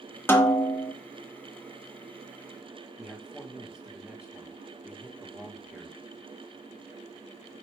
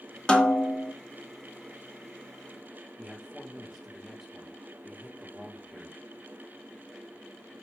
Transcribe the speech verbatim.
We have four minutes to the next one. We hit the long period.